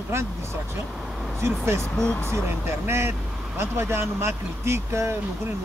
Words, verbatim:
grande distraction sur Facebook, sur Internet. Bantu bajana ma critique, nous